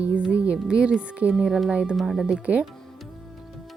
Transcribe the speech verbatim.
Easy, heavy risk ಏನಿರಲ್ಲ ಇದು ಮಾಡೋದಕ್ಕೆ.